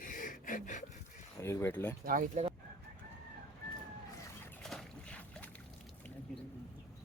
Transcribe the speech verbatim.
एक भेटलंय सांगितलं का